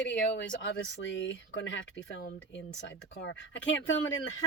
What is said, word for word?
video is obviously going to have to be filmed inside the car. I can't film it in the